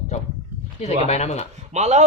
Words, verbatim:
จบนี่ใส่กี่ใบนะมึงอ่ะมาแล้ว